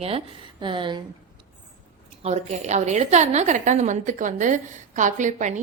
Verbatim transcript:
அவருக்கு அவர் எடுத்தாருன்னா கரெக்டாக அந்த மந்த்துக்கு வந்து கால்குலேட் பண்ணி